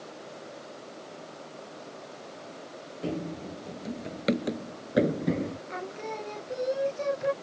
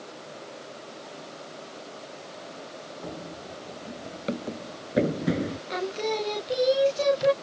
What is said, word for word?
I'm gonna be super